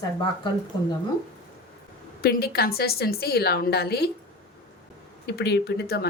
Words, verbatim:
సరే బాగా కలుపుకుందాము. పిండి కన్సిస్టెన్సీ ఇలా ఉండాలి. ఇప్పుడు ఈ పిండితో మనం